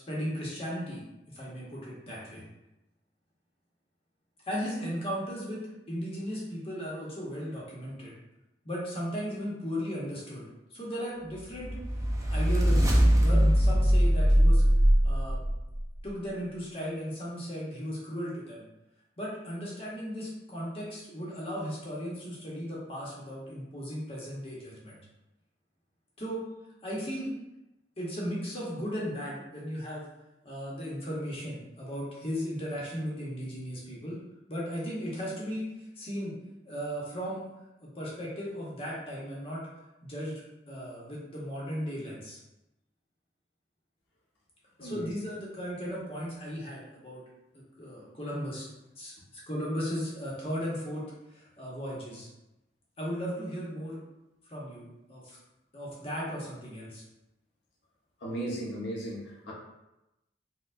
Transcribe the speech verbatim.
spreading Christianity, if I may put it that way. And his encounters with indigenous people are also well documented, but sometimes even poorly understood. So there are different ideologies. Well, some say that he was uh, took them into stride, and some said he was cruel to them. But understanding this context would allow historians to study the past without imposing present day judgment. So I feel it's a mix of good and bad when you have uh, the information about his interaction with the indigenous people. But I think it has to be seen uh, from a perspective of that time and not judged uh, with the modern day lens. So these are the ki- kind of points I had about uh, Columbus, Columbus's uh, third and fourth uh, voyages. I would love to hear more from you of of that or something else. Amazing, amazing.